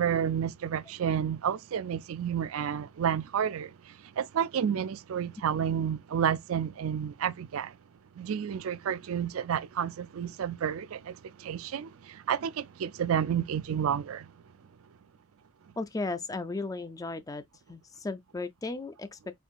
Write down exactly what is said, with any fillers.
misdirection also makes it humor and land harder. It's like a mini storytelling lesson in every gag. Do you enjoy cartoons that constantly subvert expectation? I think it keeps them engaging longer. Well, yes, I really enjoy that. Subverting expect